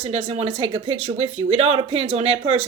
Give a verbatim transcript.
doesn't want to take a picture with you. It all depends on that person.